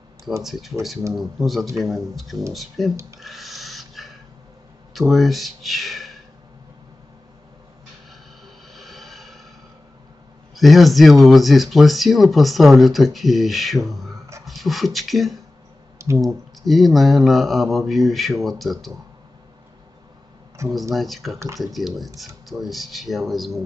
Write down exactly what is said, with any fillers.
двадцать восемь минут. Ну, за две минутки мы успеем. То есть я сделаю вот здесь пластины, поставлю такие еще фуфочки. Вот, и, наверное, обобью еще вот эту. Вы знаете, как это делается. То есть я возьму